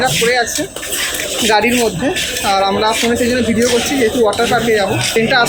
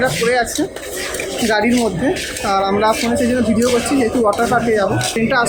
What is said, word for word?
পড়ে আছে গাড়ির মধ্যে আর আমরা ফোনে সেই জন্য ভিডিও করছি যেহেতু ওয়াটার পার্কে যাবো। ট্রেনটা